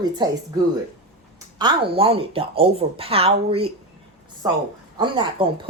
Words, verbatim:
It tastes good. I don't want it to overpower it, so I'm not gonna put